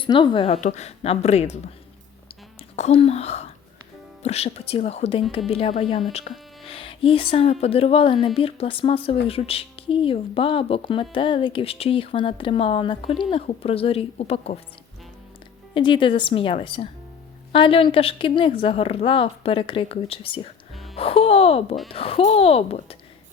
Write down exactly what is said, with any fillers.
нове, а то набридло. Комаха, прошепотіла худенька білява Яночка. Їй саме подарували набір пластмасових жучків, бабок, метеликів, що їх вона тримала на колінах у прозорій упаковці. Діти засміялися. А Льонька шкідник загорлав, перекрикуючи всіх. «Хобот! Хобот!»